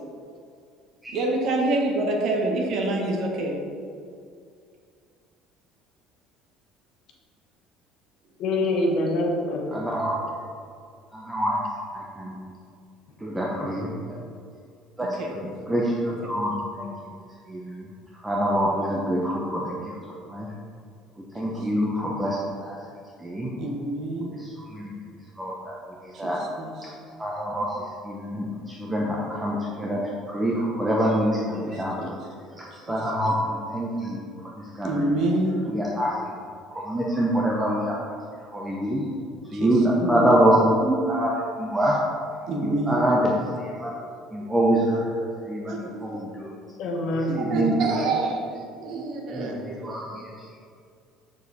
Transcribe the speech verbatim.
Yeah, we can hear you, Brother Kevin, if your line is okay. Yeah, yeah, it's a network. Otherwise, otherwise, I can do that for you. Blessed Okay. Lord, gracious Okay. Lord, we thank you this evening. Father, Lord, we are grateful for the gift of life. We thank you for blessing us each day with Amen. so many things, Lord, that we desire. Jesus. Father, Lord, this evening, your children have come together to pray for whatever needs that they have, Lord. Father, Lord, we thank you for this gathering. Amen. We are asking, committing whatever we have brought before you, to you, Jesus. that Father, Lord, you are the doer, you are Amen. the saver, you always grant us favor in all we do. This Amen. evening, we are here to receive. We are grateful unto you.